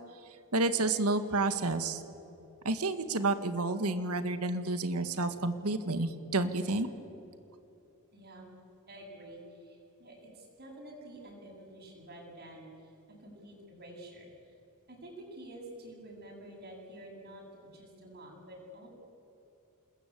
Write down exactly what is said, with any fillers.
but it's a slow process. I think it's about evolving rather than losing yourself completely, don't you think? Yeah, I agree. You know, it's definitely an evolution rather than a complete erasure. I think the key is to remember that you're not just a mom, but al-